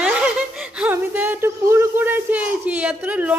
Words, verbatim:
আমি তো একটু কুরকুরে চেয়েছি, এতটা